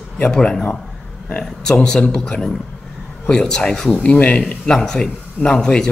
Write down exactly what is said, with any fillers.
要不然哈、哦，呃，终身不可能会有财富，因为浪费，浪费就。